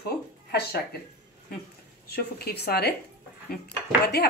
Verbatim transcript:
شوفوا هالشكل. شوفوا كيف صارت. بديها